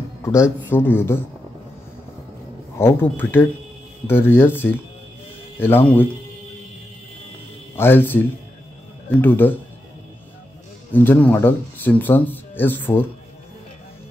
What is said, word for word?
Today I showed you the how to fitted the rear seal along with aisle seal into the engine model Simpson S four